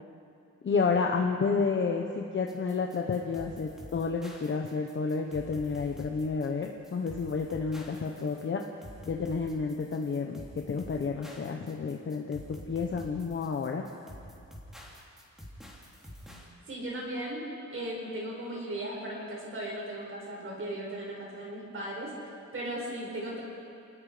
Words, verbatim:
Y ahora, antes de siquiera poner la plata, yo voy a hacer todo lo que quiero hacer, todo lo que quiero tener ahí para mi bebé. No sé si voy a tener una casa propia. Ya tenés en mente también qué te gustaría, no sé, hacer de diferente de tu pieza mismo ahora. Sí, yo también eh, tengo como ideas para mi casa. Todavía no tengo casa propia, vivo en la casa de mis padres. Pero sí, tengo